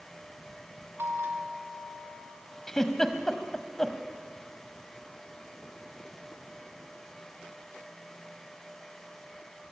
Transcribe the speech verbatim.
(no speech)